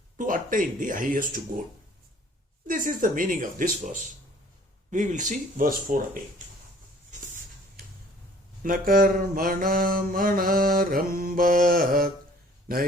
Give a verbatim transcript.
to attain the highest goal. This is the meaning of this verse. We will see verse four again. Na karmana manarambhat